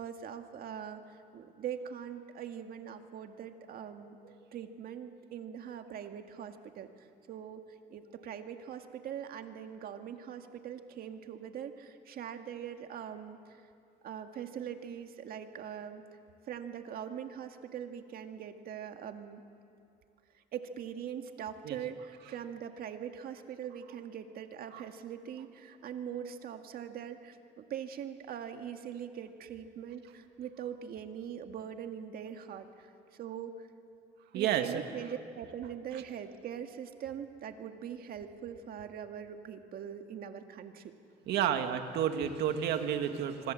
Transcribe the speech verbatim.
because of uh, they can't uh, even afford that um, treatment in the private hospital. So if the private hospital and then government hospital came together, share their um, uh, facilities, like uh, from the government hospital we can get the um, experienced doctor, Yes. from the private hospital we can get that uh, facility, and more stops are there. Patient uh, easily get treatment without any burden in their heart. So if Yes. any changes happen in the healthcare system, that would be helpful for our people in our country. Yeah, yeah, totally, totally agree with your point.